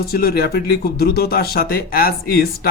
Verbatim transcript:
ছিল র্যাপিডলি, খুব দ্রুততার সাথে, অ্যাজ ইজ